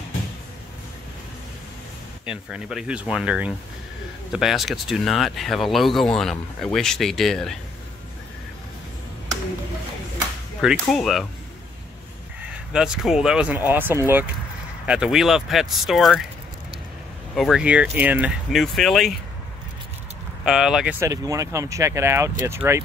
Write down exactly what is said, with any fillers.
And for anybody who's wondering, the baskets do not have a logo on them. I wish they did. Pretty cool though. That's cool. That was an awesome look at the We Love Pets store over here in New Philly. Uh, like I said, if you want to come check it out, it's right